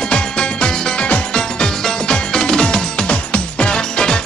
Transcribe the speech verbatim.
(no speech)